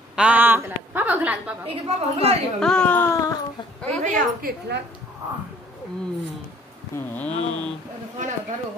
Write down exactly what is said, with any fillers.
हाँ पापा खिला दे पापा ठीक है पापा खिला दे हाँ भैया के खिला हम्म हम्म